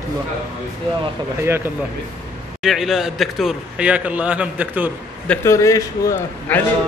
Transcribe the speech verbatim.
الله. يا مرحبا حياك الله. نرجع إلى الدكتور، حياك الله. أهلا بالدكتور. دكتور إيش هو؟ علي